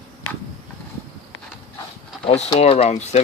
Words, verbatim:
Also around seven